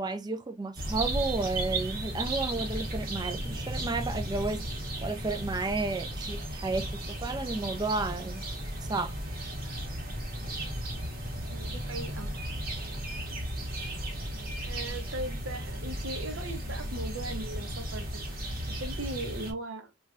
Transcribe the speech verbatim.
وعايز يخرج مع صحابه ويروح القهوة، هو ده اللي فارق معاه، لكن مش فارق معاه بقى الجواز ولا فارق معاه شيء في حياته. ففعلا الموضوع صعب. حقيقي أوي. آه، طيب انتي ايه رأيك بقى في موضوع السفر ده؟ تحبي اللي هو